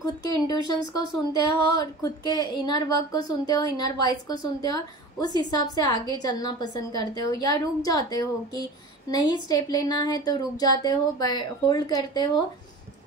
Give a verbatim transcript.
खुद के इंट्यूशंस को सुनते हो और खुद के इनर वर्क को सुनते हो, इनर वॉइस को सुनते हो, उस हिसाब से आगे चलना पसंद करते हो, या रुक जाते हो कि नहीं स्टेप लेना है तो रुक जाते हो, होल्ड करते हो